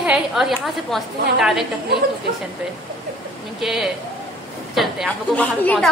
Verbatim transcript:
है और यहाँ से पहुँचते हैं डायरेक्ट अपनी लोकेशन पे, इनके चलते हैं आप लोगों को वहाँ पे